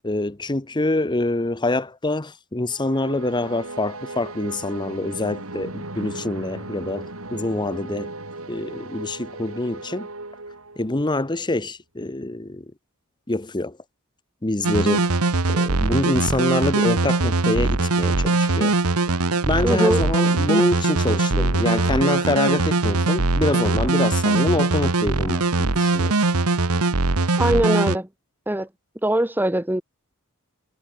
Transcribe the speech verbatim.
Eee, çünkü, eee, hayatta insanlarla beraber farklı farklı insanlarla özellikle gün içinde ya da uzun vadede, eee, ilişki kurduğun için, e, bunlar da şey, eee, yapıyor, bizleri, eee, bu insanlarla bir ortak noktaya itmeye çalışıyor. Hı Bence her hı. zaman bunun için çalışılır. Yani kendinden feragat etmiyorsun, biraz ondan, biraz senden orta noktayı bulmak gibi düşünüyorum. Aynen öyle. Evet, doğru söyledin.